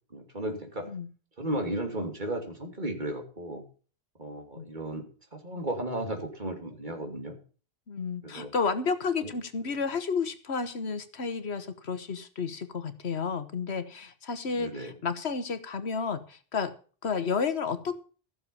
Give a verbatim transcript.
저는 그러니까 음. 저는 막 이런 좀 제가 좀 성격이 그래 갖고 어 이런 사소한 거 하나하나 걱정을 좀 많이 하거든요. 음. 그래서 그러니까 완벽하게 좀 네. 준비를 하시고 싶어 하시는 스타일이라서 그러실 수도 있을 것 같아요. 근데 사실 네네. 막상 이제 가면 그러니까 그러니까 여행을 어떻